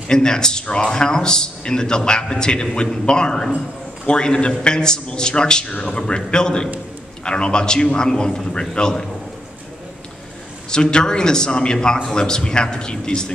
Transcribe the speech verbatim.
in that straw house, in the dilapidated wooden barn, or in a defensible structure of a brick building. I don't know about you, I'm going for the brick building. So during the zombie apocalypse, we have to keep these things